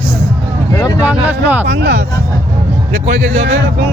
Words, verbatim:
পাঙ্গাস মাছ। পাঙ্গাস কয় কেজি হবে?